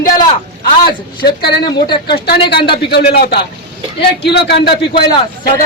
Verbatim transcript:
कांद्याला आज शेतकऱ्याने मोठ्या कष्टाने कांदा पिकवलेला होता. एक किलो कांदा पिकवायला